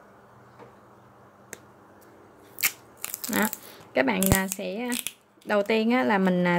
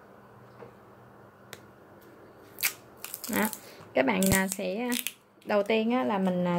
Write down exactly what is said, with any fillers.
Đó. Các bạn sẽ đầu tiên á, là mình